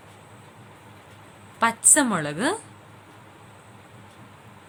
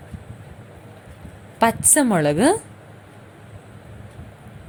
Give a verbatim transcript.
പച്ചമുളക്,